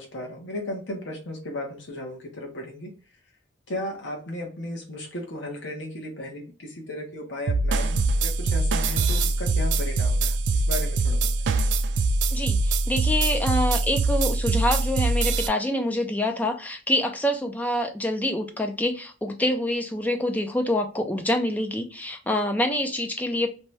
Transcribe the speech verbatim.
पा रहा हूँ। मेरा एक अंतिम प्रश्न, उसके बाद हम सुझावों की तरफ बढ़ेंगे। क्या आपने अपनी इस मुश्किल को हल करने के लिए पहले किसी तरह के उपाय अपनाए या कुछ ऐसा है तो उसका क्या परिणाम रहा? इस बारे में थोड़ा बताएँ। जी, देखिए अ, एक सुझाव जो है मेरे पिताजी ने मुझे दिया था कि अक्सर सुबह जल्दी उठ कर के उगते हुए सूर्य को देखो तो आपको ऊर्जा मिलेगी। अ, मैंने इस चीज़ के लिए